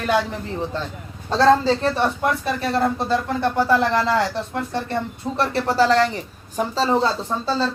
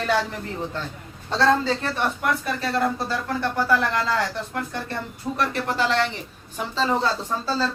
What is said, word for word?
इलाज में भी होता है। अगर हम देखें तो स्पर्श करके अगर हमको दर्पण का पता लगाना है तो स्पर्श करके हम छू करके पता लगाएंगे। समतल होगा तो समतल